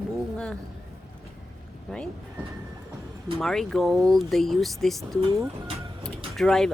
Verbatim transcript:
bunga. Right? Marigold, they use this to drive